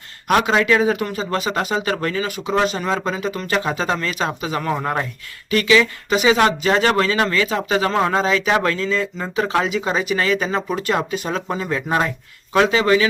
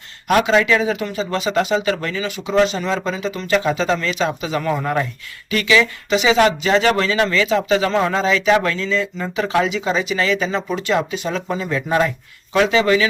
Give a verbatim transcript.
हा क्रायटेरिया जर तुमच्यात बसत असेल तर बहिणीनं शुक्रवार शनिवारपर्यंत तुमच्या खात्यात हा मेचा हप्ता जमा होणार आहे. ठीक आहे. तसेच हा ज्या ज्या बहिणींना मेचा हप्ता जमा होणार आहे त्या बहिणीने नंतर काळजी करायची नाहीये, त्यांना पुढचे हप्ते सलगपणे भेटणार आहे. कळतंय बहिणी?